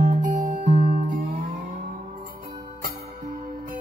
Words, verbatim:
(no speech)